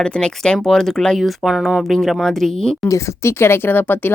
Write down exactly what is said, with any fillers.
அடுத்து next time போகிறதுக்குலாம் use பண்ணணும் அப்படிங்கிற மாதிரி இங்கே சுற்றி கிடைக்கிறத பற்றிலாம்